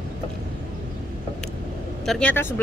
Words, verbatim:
Ternyata sebelah